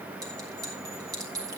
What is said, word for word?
(no speech)